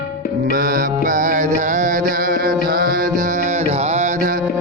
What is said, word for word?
ma pa dha dha dha dha dha